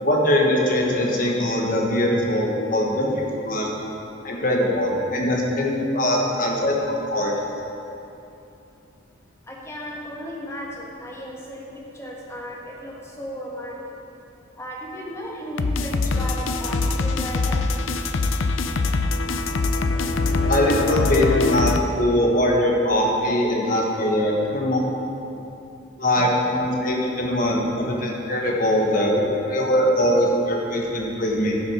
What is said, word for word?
wondering if translating all the beautiful old buildings was incredible and the sun, uh, sunset, of course. I can only imagine. I have seen pictures and it looks so romantic. Uh, did you know any French garden uh, anywhere there? A little bit uh, to order coffee and ask for the restaurant. My pronunciation was, was incredible though. They were always perfect with me.